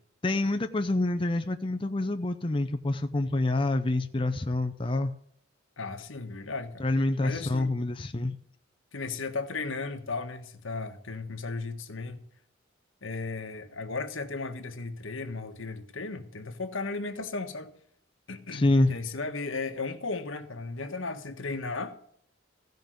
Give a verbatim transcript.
Tem muita coisa ruim na internet, mas tem muita coisa boa também que eu posso acompanhar, ver inspiração e tal. Ah, sim, verdade, Pra cara. Mas alimentação, assim, comida assim. que nem você já tá treinando e tal, né? Você tá querendo começar jiu-jitsu também. É, agora que você já tem uma vida assim de treino, uma rotina de treino, tenta focar na alimentação, sabe? Que aí Sim, você vai ver, é, é um combo, né, cara? Não adianta nada você treinar.